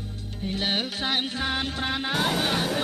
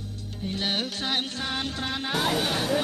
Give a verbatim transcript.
លើផ្សាយផ្សានត្រាណា